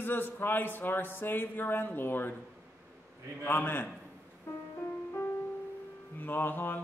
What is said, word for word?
Jesus Christ, our Savior and Lord. Amen. Amen.